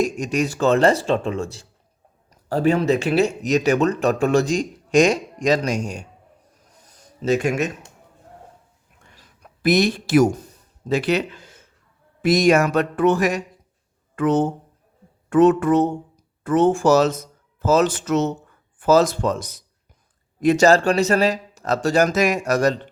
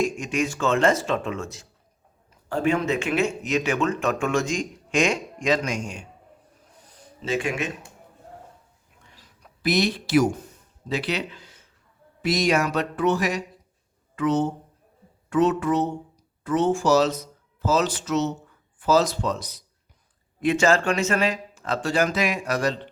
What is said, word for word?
It is called as tautology. अभी हम देखेंगे ये टेबल टोटोलॉजी है या नहीं है। देखेंगे पी क्यू, देखिए पी यहाँ पर ट्रू है, true true true true false, false true, false false, ये चार कंडीशन है। आप तो जानते हैं अगर